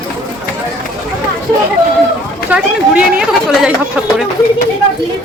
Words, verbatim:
ঘুরিয়ে নিয়ে তোকে চলে যাই সব সব করে।